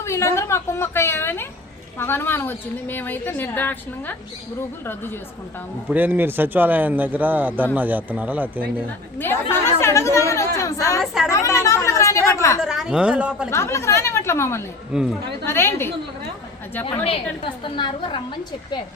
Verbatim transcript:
వీళ్ళందరూ మా కుమ్మక్కయ్యారని మాకు అనుమానం వచ్చింది. మేమైతే నిర్దాక్షిణంగా గ్రూపులు రద్దు చేసుకుంటాము. ఇప్పుడేంది మీరు సచివాలయం దగ్గర ధర్నా చేస్తున్నారా? లేకపోతే మమ్మల్ని మరేంటి చెప్పండి రమ్మని చెప్పారు.